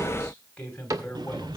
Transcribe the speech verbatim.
gave him farewell.